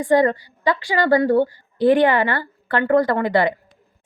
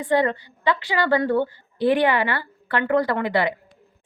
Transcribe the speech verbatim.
Sir ತಕ್ಷಣ ಬಂದು ಏರಿಯಾನ control ತಗೊಂಡಿದ್ದಾರೆ.